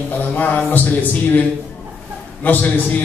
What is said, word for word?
En Panamá no se le exhibe, no se le exhibe